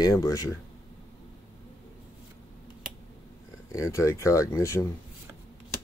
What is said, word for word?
Ambusher. Anti-cognition.